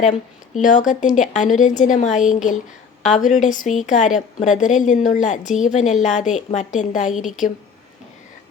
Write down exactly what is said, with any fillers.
ലോകത്തിൻ്റെ അനുരഞ്ജനമായെങ്കിൽ അവരുടെ സ്വീകാരം മൃതരിൽ നിന്നുള്ള ജീവനല്ലാതെ മറ്റെന്തായിരിക്കും?